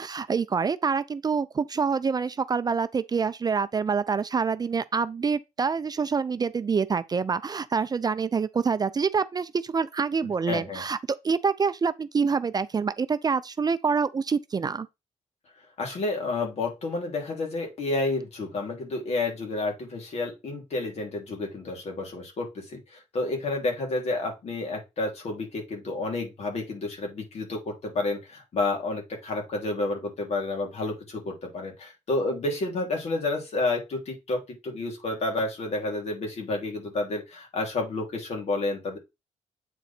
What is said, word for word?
ই করে তারা কিন্তু খুব সহজে মানে সকালবেলা থেকে আসলে রাতের বেলা তারা সারাদিনের আপডেটটা যে সোশ্যাল মিডিয়াতে দিয়ে থাকে বা তারা আসলে জানিয়ে থাকে কোথায় যাচ্ছে যেটা আপনি আস কিছুক্ষণ আগে হ্যাঁ, বললেন। হ্যাঁ। তো এটাকে আসলে আপনি কিভাবে দেখেন বা এটাকে আসলেই করা উচিত কিনা? আসলে আ বর্তমানে দেখা যায় যে এআই এর যুগ। আমরা কিন্তু এআই এর যুগের আর্টিফিশিয়াল ইন্টেলিজেন্ট এর যুগে কিন্তু আসলে বসবাস করতেছি। তো এখানে দেখা যায় যে আপনি একটা ছবিকে কিন্তু অনেকভাবে কিন্তু সেটা বিকৃত করতে পারেন বা অনেকটা খারাপ কাজেও ব্যবহার করতে পারেন আবার ভালো কিছু করতে পারেন। তো বেশিরভাগ আসলে যারা স আ একটু TikTok, TikTok ইউজ করে তারা আসলে দেখা যায় যে বেশিরভাগই কিন্তু তাদের আ সব লোকেশন বলেন, তাদের